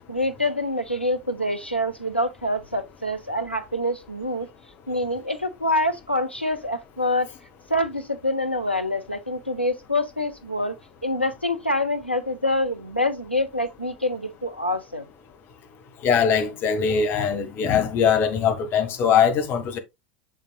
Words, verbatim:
greater than material possessions. Without health, success, and happiness lose meaning. It requires conscious effort, self discipline, and awareness. Like in today's fast paced world, investing time in health is the best gift like we can give to ourselves. Yeah, like exactly. And we, as we are running out of time, so I just want to say